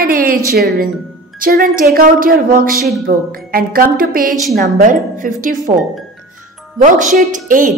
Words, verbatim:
Good day, children. Children, take out your worksheet book and come to page number fifty-four. Worksheet eight.